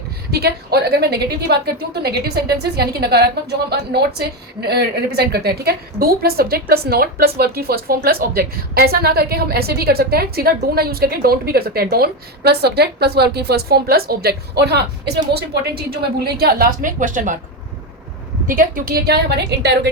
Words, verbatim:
ठीक है। और अगर मैं नेगेटिव की बात करती हूँ तो नेगेटिव सेंटेंसेस यानी कि नकारात्मक जो हम नॉट से रिप्रेजेंट करते हैं, ठीक है, do plus subject plus not plus verb की फर्स्ट फॉर्म प्लस ऑब्जेक्ट। ऐसा ना करके हम ऐसे भी कर सकते हैं, सीधा डू ना यूज करके डोंट भी कर सकते हैं, don't plus subject plus verb की फर्स्ट फॉर्म प्लस ऑब्जेक्ट। और हाँ, इसमें मोस्ट इंपॉर्टेंट चीज जो मैं भूल गई क्या, लास्ट में क्वेश्चन मार्क, ठीक है, क्योंकि ये क्या है हमारे इंटेरोगेटिव